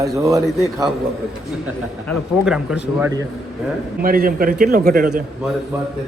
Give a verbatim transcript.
જોવાની દે ખાવું આપણે હાલો પ્રોગ્રામ કરશું વાડીએ મારી જેમ કરે કેટલો ઘટેડો છે